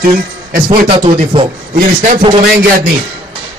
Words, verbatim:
Ez folytatódni fog. Ugyanis nem fogom engedni,